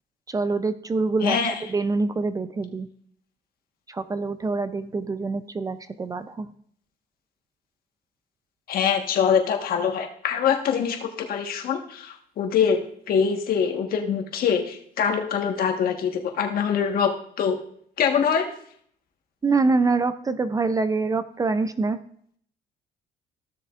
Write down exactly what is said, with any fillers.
চল ওদের চুলগুলো হ্যাঁ। একসাথে বেনুনি করে বেঁধে দিই। সকালে উঠে ওরা দেখবে দুজনের চুল একসাথে বাঁধা। হ্যাঁ চল, এটা ভালো হয়। আরো একটা জিনিস করতে পারি, শোন, ওদের ফেসে, ওদের মুখে কালো কালো দাগ লাগিয়ে দেবো, আর না হলে রক্ত। কেমন হয়? না না না, রক্ততে ভয় লাগে, রক্ত আনিস না।